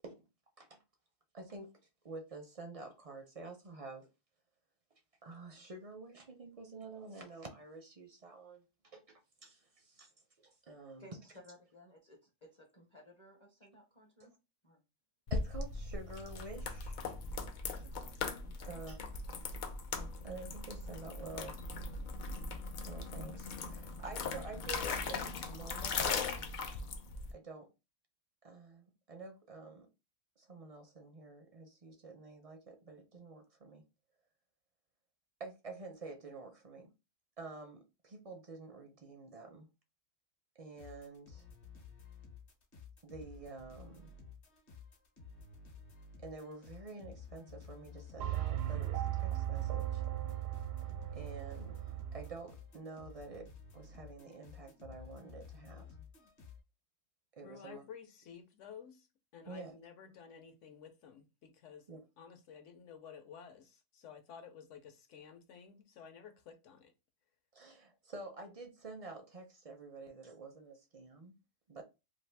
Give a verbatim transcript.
I think with the send out cards, they also have uh, Sugar Wish, I think was another one. I know Iris used that one. Um, okay, say that again. It's it's it's a competitor of send out cards, really? Or? It's called Sugar Wish. Uh, and I think they send out little, little things. I I feel I don't. Uh, I know um, someone else in here has used it and they like it, but it didn't work for me. I I can't say it didn't work for me. Um, people didn't redeem them, and the um, and they were very inexpensive for me to send out, but it was a text message, and I don't know that it was having the impact that I wanted it to have. It was I've a, received those, and yeah. I've never done anything with them because, yeah. honestly, I didn't know what it was. So I thought it was like a scam thing, so I never clicked on it. So I did send out text to everybody that it wasn't a scam, but